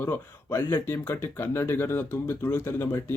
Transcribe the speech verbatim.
ಅವರು ಒಳ್ಳೆ ಟೀಮ್ ಕಟ್ಟಿ ಕನ್ನಡಿಗರನ್ನ ತುಂಬಿ ತುಳುಕ್ತಾರೆ ನಮ್ಮ ಟೀಮ್